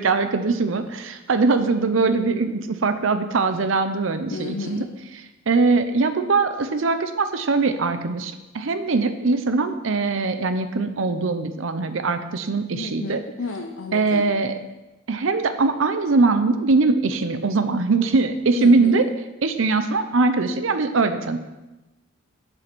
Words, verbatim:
arkadaşımı. Hani hazırda böyle bir ufak daha bir tazelendi böyle şey Hı içinde. hı. Eee, ya bu bahsedeceğim arkadaşım aslında şöyle bir arkadaşım. Hem benim liseden eee, yani yakın olduğum bir zamanlar bir arkadaşımın Hı hı. eşiydi. Hıı, anladım. Eee, hem de ama aynı zamanda benim eşimin, o zamanki Hı eşimin hı. de iş dünyasından arkadaşıydı. Yani biz öyle tanıştık.